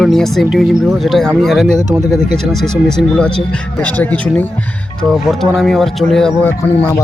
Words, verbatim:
নিয়ে আসছে MT gym pro, যেটা আমি এরান্দিয়াতে তোমাদেরকে দেখেছিলাম, সেই সব মেশিনগুলো আছে, এক্সট্রা কিছু নেই। তো বর্তমানে আমি আবার চলে যাবো এখনই মা